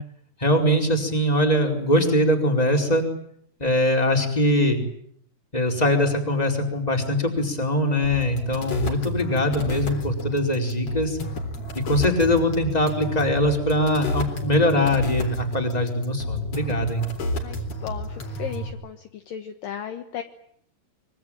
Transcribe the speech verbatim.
Realmente, assim, olha, gostei da conversa. Eh, acho que eu saio dessa conversa com bastante opção, né? Então, muito obrigado mesmo por todas as dicas. E com certeza eu vou tentar aplicar elas para melhorar ali a qualidade do meu sono. Obrigado, hein? Ai, que bom, eu fico feliz que eu consegui te ajudar e até